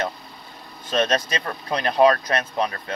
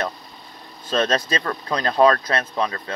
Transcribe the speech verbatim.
So that's different between a hard transponder failure.